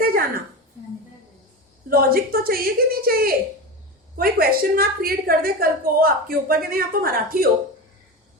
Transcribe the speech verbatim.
देखते जाना। लॉजिक तो चाहिए कि नहीं चाहिए? कोई क्वेश्चन मार्क क्रिएट कर दे कल को आपके ऊपर कि नहीं आप तो मराठी हो,